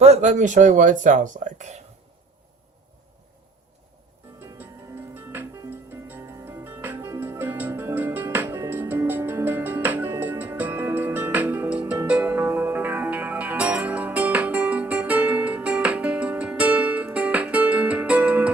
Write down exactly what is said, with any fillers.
But let me show you what it sounds like.